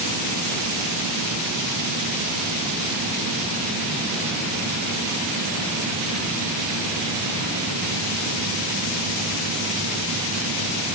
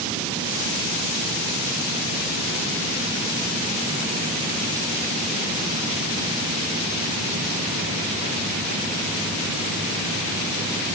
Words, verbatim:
(no speech)